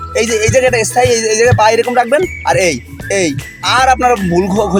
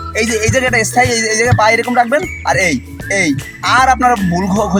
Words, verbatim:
এই যে এই জায়গাটা স্থায়ী, এই জায়গায় পা এরকম রাখবেন, আর এই এই আর আপনার ভুল